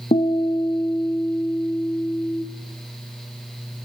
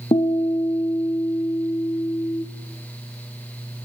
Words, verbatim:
(no speech)